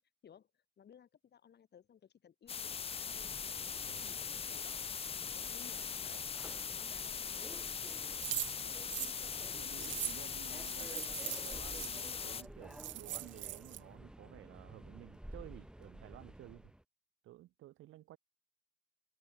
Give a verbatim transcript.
hiểu không? Nó đưa ra cấp visa online tớ, xong tớ chỉ cần in được quan điểm nó có vẻ là hợp với mình. Chơi thì ở Đài Loan thì chơi tớ tớ thấy loanh quanh